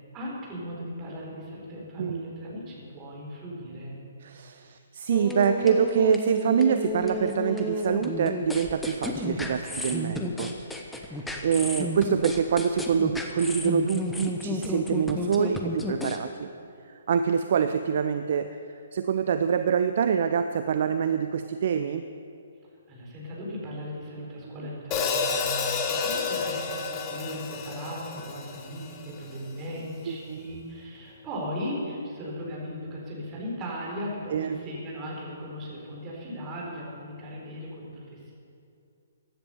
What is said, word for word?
Anche il modo di parlare di salute in famiglia o tra amici può influire? Sì, beh, credo che se in famiglia si parla apertamente di salute diventa più facile fidarsi del medico. E questo perché quando si condu- condividono dubbi ci si sente meno soli e più preparati. Anche le scuole effettivamente, secondo te, dovrebbero aiutare i ragazzi a parlare meglio di questi temi? Allora, senza dubbio parlare di salute a scuola aiuta molto. Soprattutto se si affronta con ore separate, con statistiche, problemi medici. Poi ci sono programmi di educazione sanitaria che proprio Eh, insegnano anche a riconoscere fonti affidabili, a comunicare meglio con i professionisti.